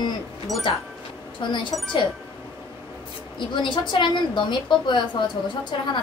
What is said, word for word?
음, 모자. 저는 셔츠. 이분이 셔츠를 했는데 너무 예뻐 보여서 저도 셔츠를 하나